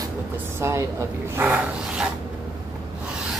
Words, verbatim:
with the side of your ear.